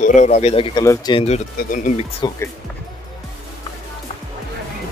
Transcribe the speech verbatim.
हो रहा है और आगे जाके कलर चेंज हो जाता है दोनों मिक्स होके।